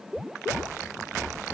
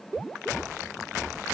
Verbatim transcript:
(no speech)